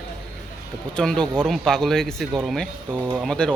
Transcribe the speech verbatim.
তো প্রচণ্ড গরম, পাগল হয়ে গেছি গরমে। তো আমাদের